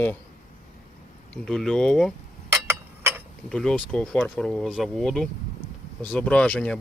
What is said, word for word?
Дульово, Дульовського фарфорового заводу. Зображення